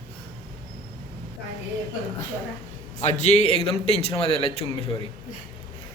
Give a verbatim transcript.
आजी एकदम टेन्शन मध्ये आल्या चुम्मेश्वरी.